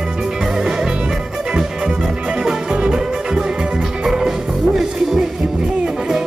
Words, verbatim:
(no speech)